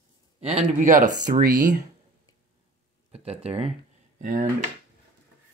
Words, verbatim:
And we got a three. Put that there. And